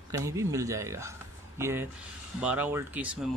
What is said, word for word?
कहीं भी मिल जाएगा। ये बारह वोल्ट की इसमें